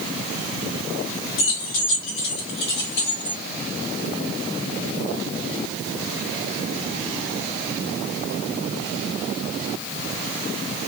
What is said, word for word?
(no speech)